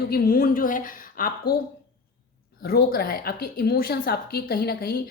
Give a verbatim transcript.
क्योंकि मून जो है आपको रोक रहा है, आपके इमोशंस आपकी कहीं ना कहीं